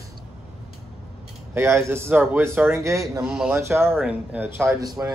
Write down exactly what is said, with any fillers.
Hey guys, this is our wood starting gate, and I'm on my lunch hour, and uh, Chai just went in